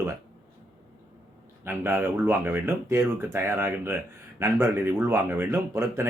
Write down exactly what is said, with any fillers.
நன்றாக உள்வாங்க வேண்டும். தேர்வுக்கு தயாராகின்ற நண்பர்கள் இதை உள்வாங்க வேண்டும். புறத்திணை